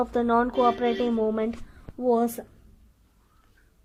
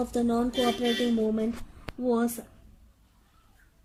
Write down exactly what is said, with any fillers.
of the non-cooperative movement was